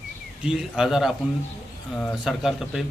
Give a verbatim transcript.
ती आजार आपण सरकारतर्फे